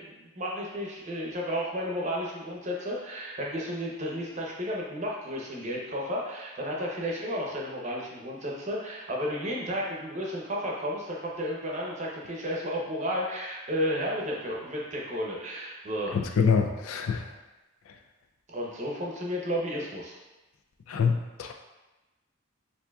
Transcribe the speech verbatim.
mache ich nicht. Äh, Ich habe ja auch meine moralischen Grundsätze. Dann gehst du ein nächsten Tag später mit einem noch größeren Geldkoffer. Dann hat er vielleicht immer noch seine moralischen Grundsätze. Aber wenn du jeden Tag mit einem größeren Koffer kommst, dann kommt er irgendwann an und sagt, okay, scheiß mal auf Moral, äh, her mit der, Ko- mit der Kohle. So. Ganz genau. Und so funktioniert Lobbyismus. Ja.